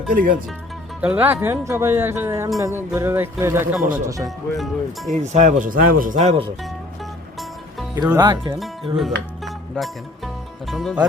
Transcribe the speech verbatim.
তেলি গানছি তাহলে রাখেন সবাই এমনি ধরে রাখলে কেমন হচ্ছে স্যার এই ছায়া বসো ছায়া বসো ছায়া বসো এটা রাখেন রাখেন সুন্দর